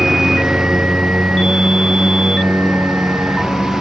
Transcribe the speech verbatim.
(no speech)